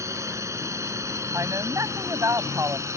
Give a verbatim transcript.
I know nothing about politics.